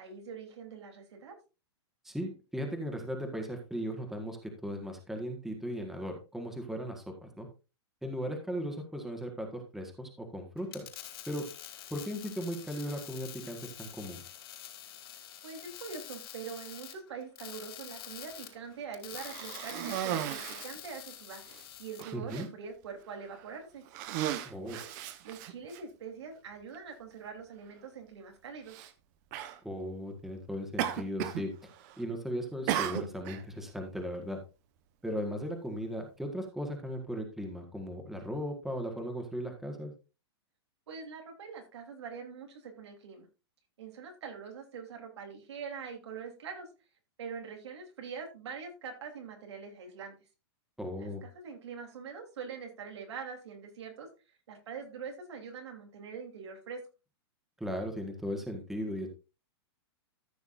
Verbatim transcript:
país de origen de las recetas? Sí, fíjate que en recetas de países fríos notamos que todo es más calientito y llenador, como si fueran las sopas, ¿no? En lugares calurosos pues suelen ser platos frescos o con frutas. Pero, ¿por qué en sitios muy cálidos la comida picante es tan común? Pues es curioso, pero en muchos países calurosos la comida picante ayuda a refrescar el músculo y el picante hace sudar y el sudor Ujú. enfría el cuerpo al evaporarse. Oh, Los chiles y especias ayudan a conservar los alimentos en climas cálidos. oh, tiene todo el sentido, sí. Y no sabía eso del sabor, está muy interesante, la verdad. Pero además de la comida, ¿qué otras cosas cambian por el clima? ¿Como la ropa o la forma de construir las casas? Pues la ropa en las casas varían mucho según el clima. En zonas calurosas se usa ropa ligera y colores claros, pero en regiones frías varias capas y materiales aislantes. Las Oh, casas en climas húmedos suelen estar elevadas y en desiertos las paredes gruesas ayudan a mantener el interior fresco. claro, tiene todo el sentido. Y